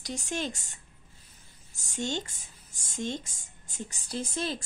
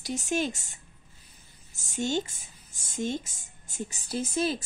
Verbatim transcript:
sixty-six. six, six, sixty-six.